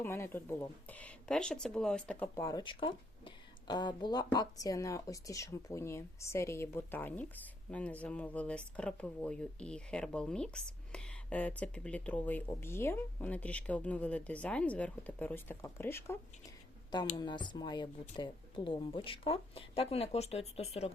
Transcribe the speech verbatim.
у мене тут було. Перше, це була ось така парочка. Була акція на ось ці шампуні серії Botanics. Мене замовили з крапивою і Herbal Mix. Це півлітровий об'єм. Вони трішки обновили дизайн. Зверху тепер ось така кришка. Там у нас має бути пломбочка. Так, вони коштують сто сорок